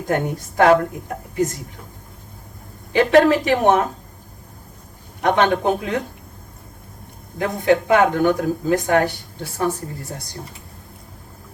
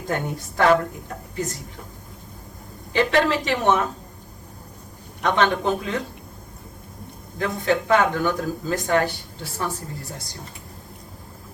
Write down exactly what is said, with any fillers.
stable et paisible. Et permettez-moi, avant de conclure, de vous faire part de notre message de sensibilisation.